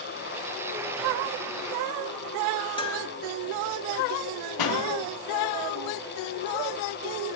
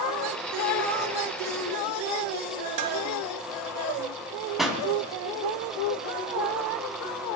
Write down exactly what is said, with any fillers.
(no speech)